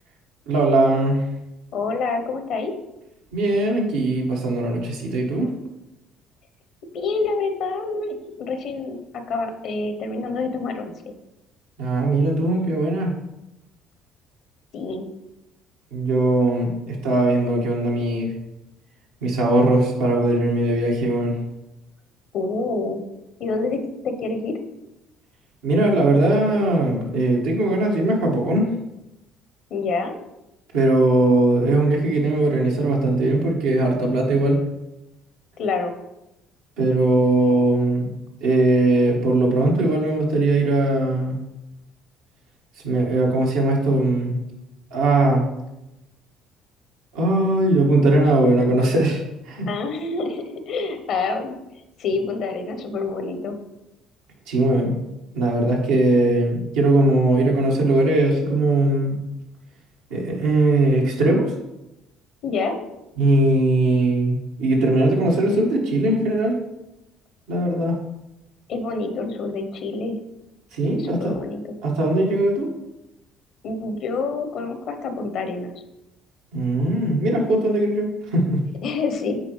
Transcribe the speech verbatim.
La, la, Hola, ¿cómo estáis? bien, aquí pasando la nochecita, ¿y tú? Bien, la verdad, recién acaba, eh, terminando de tomar once. Ah, mira tú, qué buena. Sí. Yo estaba viendo qué onda mi- mis ahorros para poder irme de viaje, weón. Uh, ¿y dónde te, te quieres ir? Mira, la verdad, eh, tengo ganas de irme a Japón, Ya. pero es un viaje que tengo que organizar bastante bien porque es harta plata igual. Claro. Pero eh, por lo pronto igual me gustaría ir a... se me- eh, ¿Cómo se llama esto? Mm, Ah, ay, a Punta Arenas, weón, a conocer. Ah, ah, sí, Punta Arenas, súper bonito. Sí, bueno, la verdad es que quiero como ir a conocer lugares así como eh, eh, extremos Ya. y, y terminar de conocer el sur de Chile en general, la verdad. Es bonito el sur de Chile, ¿Sí? súper ¿Hasta, bonito. hasta dónde llegas tú? Yo conozco hasta Punta Arenas. Mm, mira, justo donde quería yo. Sí.